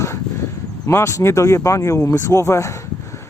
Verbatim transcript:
masz niedojebanie umysłowe,